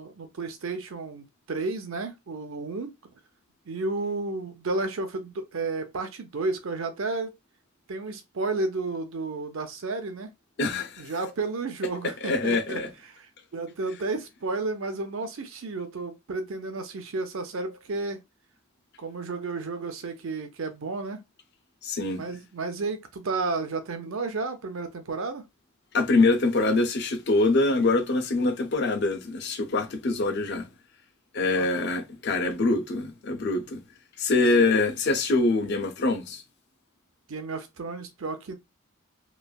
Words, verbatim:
no PlayStation três, né? O um. E o The Last of Us é, parte dois, que eu já até tenho um spoiler do, do, da série, né? Já pelo jogo. Já tenho até spoiler, mas eu não assisti. Eu tô pretendendo assistir essa série porque, como eu joguei o jogo, eu sei que, que é bom, né? Sim. Mas, mas aí, tu tá, já terminou já a primeira temporada? A primeira temporada eu assisti toda, agora eu tô na segunda temporada. Assisti o quarto episódio já. É, cara, é bruto, é bruto. Você assistiu Game of Thrones? Game of Thrones, pior que